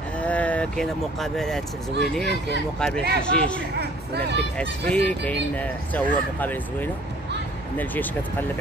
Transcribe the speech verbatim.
آه كاينه مقابلات زوينين، كاين مقابله الجيش اولمبيك اسفي، كاين حتى هو مقابله زوينه ان الجيش كتقلب